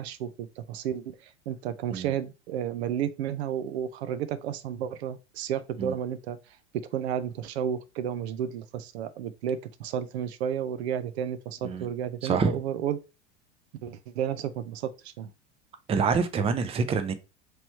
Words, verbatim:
الحشو في التفاصيل أنت إمم. كمشاهد آآ ملّيت منها و وخرّجتك أصلًا برّه سياق إمم. الدراما اللي أنت بتكون قاعد متشوّق كده ومشدود للقصة، بتلاقيك اتفصلت من شوية ورجعت تاني، اتفصلت إمم. ورجعت تاني، صح. فoverall بتلاقي نفسك ما اتبسطتش يعني. اللي عارف كمان الفكرة إن